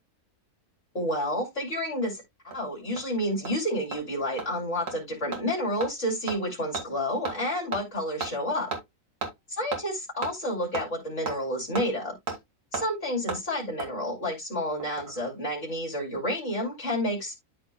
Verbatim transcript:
Well, figuring this out usually means using a U V light on lots of different minerals to see which ones glow and what colors show up. Scientists also look at what the mineral is made of. Some things inside the mineral, like small amounts of manganese or uranium, can make